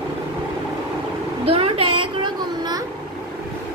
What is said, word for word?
दोनों